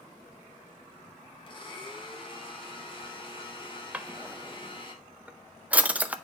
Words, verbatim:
(no speech)